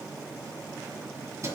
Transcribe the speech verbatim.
(no speech)